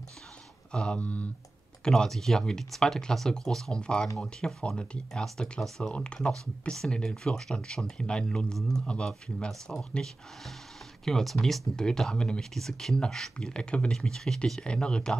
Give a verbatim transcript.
Ähm, genau, also hier haben wir die zweite Klasse Großraumwagen und hier vorne die erste Klasse und können auch so ein bisschen in den Führerstand schon hineinlunsen, aber viel mehr ist auch nicht. Gehen wir mal zum nächsten Bild, da haben wir nämlich diese Kinderspielecke, wenn ich mich richtig erinnere, gab